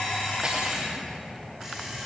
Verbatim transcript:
(no speech)